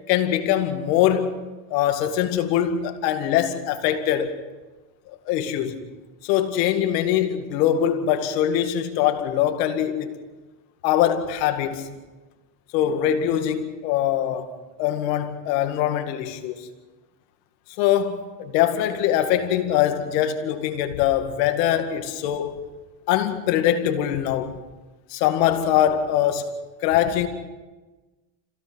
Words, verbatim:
can become more uh, sustainable and less affected issues. So change many global, but solutions start locally with our habits. So reducing uh, environ- environmental issues. So definitely affecting us just looking at the weather. It's so unpredictable now. Summers are uh, scratching